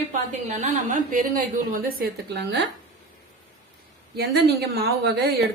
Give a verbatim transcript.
பாத்தீங்கன்னா நம்ம பெருங்காய தூள் வந்து சேர்த்துக்கலாங்க. எந்த நீங்க மாவு வகை